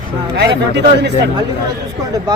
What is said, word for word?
ఆయన fifty thousand ఇస్తాడు.